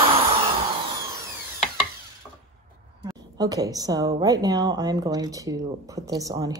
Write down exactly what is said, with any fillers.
Okay, so right now I'm going to put this on